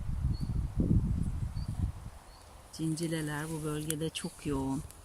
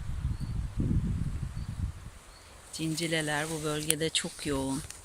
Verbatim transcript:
Cincileler bu bölgede çok yoğun.